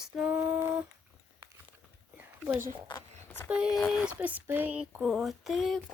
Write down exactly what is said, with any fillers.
Сно... Боже. Спи, спи, спи, котику.